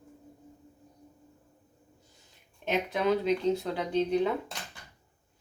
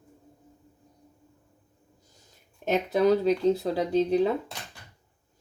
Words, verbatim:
এক চামচ baking soda দিয়ে দিলাম।